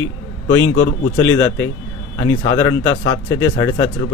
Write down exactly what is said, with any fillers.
towing करून उचलली जाते आणि साधारणतः सातशे ते साडेसातशे रुपये